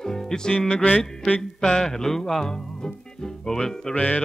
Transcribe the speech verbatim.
He'd seen the great big bad luau with the red